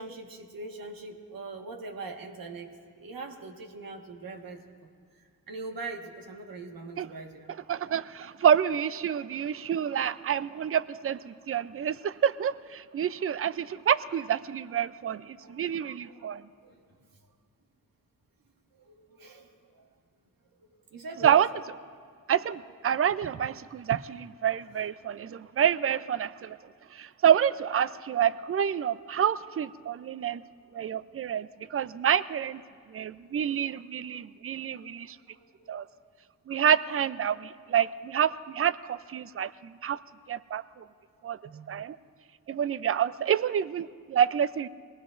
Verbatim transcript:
relationship, situationship, or whatever I enter next, he has to teach me how to drive bicycle. And he will buy it because I'm not gonna use my money to buy it, you know. For real, you should. You should. Like, I'm hundred percent with you on this. You should. And it's, bicycle is actually very fun. It's really, really fun. You said So I what? wanted to. I said uh, riding a bicycle is actually very, very fun. It's a very, very fun activity. So I wanted to ask you, like growing up, how strict or lenient were your parents? Because my parents were really, really, really, really strict with us. We had time that we like we have we had curfews, like you have to get back home before this time, even if you're outside, even even like let's say